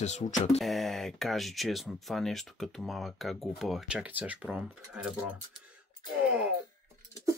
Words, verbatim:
се случат. Е, кажи честно, това нещо като малък, как го опъвах. Чакай, сега ще пробвам. Хайде да пробвам.